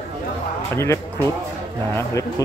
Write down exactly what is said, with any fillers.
อันนี้เล็บครุฑนะเล็บครุฑ